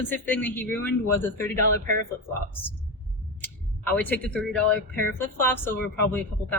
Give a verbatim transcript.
expensive thing that he ruined was a thirty dollar pair of flip-flops. I would take the thirty dollar pair of flip-flops over probably a couple thousand